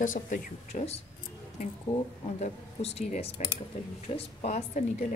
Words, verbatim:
of the uterus and go on the posterior aspect of the uterus, pass the needle